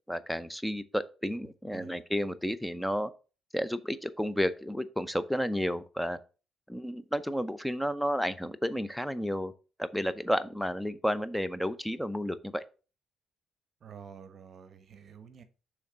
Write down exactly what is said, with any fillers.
và càng suy tuận tính, à, này kia một tí thì nó sẽ giúp ích cho công việc, giúp ích cuộc sống rất là nhiều. Và, ừm, nói chung là bộ phim nó nó ảnh hưởng tới mình khá là nhiều, đặc biệt là cái đoạn mà nó liên quan vấn đề mà đấu trí và mưu lược như vậy. Rồi, rồi, hiểu nha.